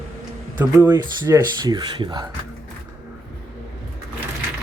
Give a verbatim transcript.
To było ich trzydzieści już chyba.